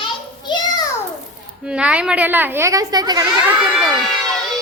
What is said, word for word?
Hi ಮಾಡಿ ಎಲ್ಲ ಹೇಗೆ ಅನಿಸ್ತಾ ಇತ್ತು ಗಣೇಶ ಕೊಡ್ತಿರೋದು?